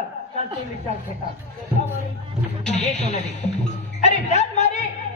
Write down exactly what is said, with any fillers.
ચાલતી વિચાર ખેતા એ તો નથી. અરે જાત મારી